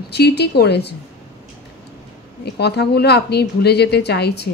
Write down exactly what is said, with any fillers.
চিটই করেছে। এই কথাগুলো আপনি ভুলে যেতে চাইছেন।